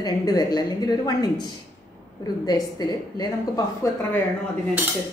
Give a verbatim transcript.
രണ്ട് വിരൽ അല്ലെങ്കിൽ ഒരു വൺ ഇഞ്ച് ഒരു ഉദ്ദേശത്തിൽ, അല്ലെങ്കിൽ നമുക്ക് പഫ് എത്ര വേണോ അതിനനുസരിച്ച്